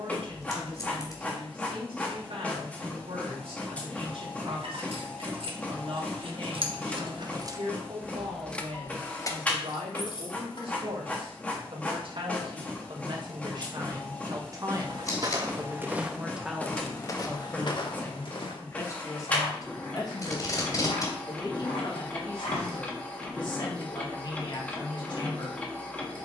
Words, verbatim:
portions of this commentary seem to be found in the words of the ancient prophecy, a lofty name from a fearful fall when, as the rider over his horse, the mortality of Metzengerstein shall triumph over the immortality of Berlitzing, tempestuous night. Metzengerstein, awaking from a heavy slumber, descended like a maniac from his chamber.